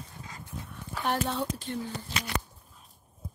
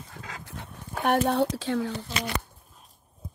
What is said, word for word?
Guys, I hope the camera was off.